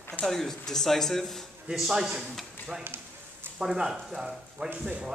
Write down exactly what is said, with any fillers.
I thought he was decisive. Decisive, right. What about, uh, what do you think?